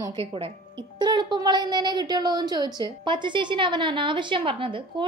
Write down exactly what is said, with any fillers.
നോക്കിക്കൂടെ, ഇത്ര എളുപ്പം വളയുന്നതിനെ കിട്ടിയുള്ളൂ എന്ന് ചോദിച്ച് പച്ചച്ചേച്ചിനെ അവൻ അനാവശ്യം പറഞ്ഞത്